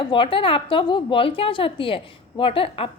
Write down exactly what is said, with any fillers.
water आपका वो ball क्या चाहती है, वाटर आप